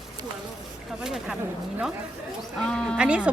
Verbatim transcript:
เขาก็จะทำอย่างนี้เนาะอันนี้